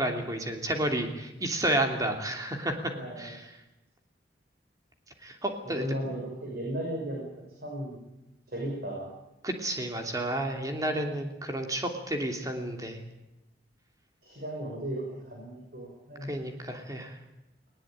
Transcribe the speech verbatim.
아니고 이제 체벌이 있어야 한다. 어, 네, 네. 옛날 얘기가 참 재밌다. 그치, 맞아. 아, 옛날에는 그런 추억들이 있었는데. 시간이 언제 이렇게 가는지 또. 그러니까. 예.